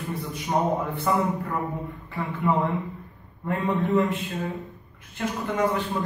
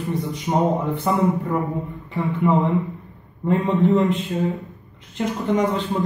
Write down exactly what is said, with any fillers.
już mnie zatrzymało, ale w samym progu klęknąłem, no i modliłem się, czy ciężko to nazwać modlitwą,